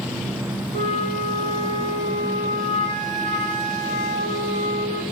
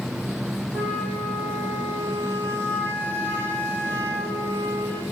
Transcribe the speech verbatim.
(no speech)